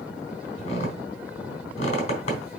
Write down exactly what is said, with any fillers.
(no speech)